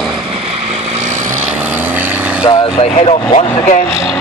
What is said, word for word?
So as they head off once again.